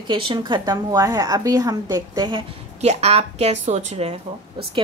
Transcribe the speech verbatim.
vacation ख़त्म हुआ है, अभी हम देखते हैं कि आप क्या सोच रहे हो उसके